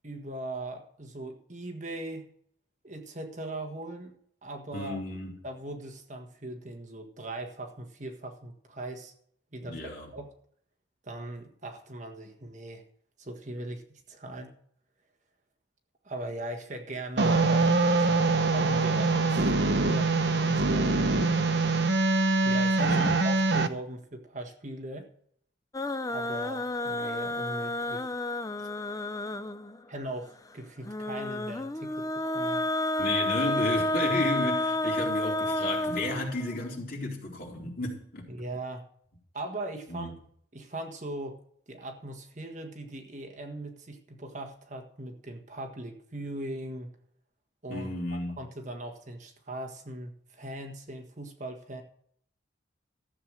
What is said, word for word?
über so eBay et cetera holen, aber Mm, da wurde es dann für den so dreifachen, vierfachen Preis wieder ja. verkauft. Dann dachte man sich, nee, so viel will ich nicht zahlen. Aber ja, ich wäre gerne wieder zurückgekommen, genau. Ja, ich hatte mich auch beworben für ein paar Spiele, aber nee, unmöglich. Ich kenne auch gefühlt keinen, der ein Ticket bekommen hat. Nee, ne? Ich habe mich auch gefragt, wer hat diese ganzen Tickets bekommen? Ja, aber ich fand, ich fand so die Atmosphäre, die die E M mit sich gebracht hat, mit dem Public Viewing und man Mm, konnte dann auf den Straßen Fans sehen, Fußballfans,